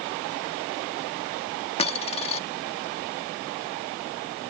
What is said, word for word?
(no speech)